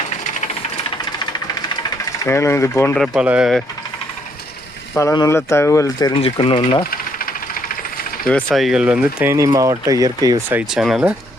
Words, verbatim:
மேலும் இது போன்ற பல பலனுள்ள தகவல் தெரிஞ்சுக்கணுன்னா விவசாயிகள் வந்து தேனி மாவட்ட இயற்கை விவசாயி சேனலை